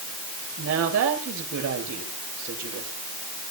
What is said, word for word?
Now that is a good idea, said Judith.